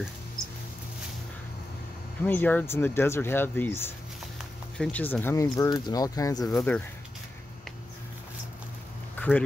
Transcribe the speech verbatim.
How many yards in the desert have these finches and hummingbirds and all kinds of other critters?